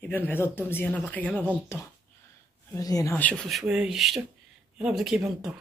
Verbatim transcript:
يبان بعدا الضو مزيان، باقي كاع ما بان الضو مزيان. ها شوفوا شويه شتو يلا بدا كيبان الضو.